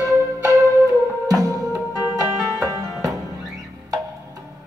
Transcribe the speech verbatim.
(no speech)